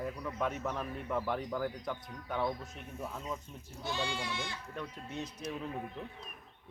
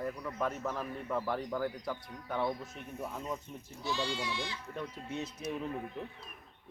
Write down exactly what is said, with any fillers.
এখনও বাড়ি বানাননি বা বাড়ি বানাইতে চাচ্ছেন তারা অবশ্যই কিন্তু আনোয়ার সিমেন্ট সিট দিয়ে বাড়ি বানাবেন। এটা হচ্ছে বিএসটিআই অনুমোদিত।